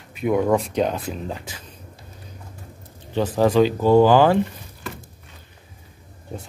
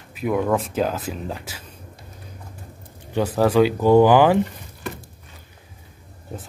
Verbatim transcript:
pure rough cast in that. Just as it go on, just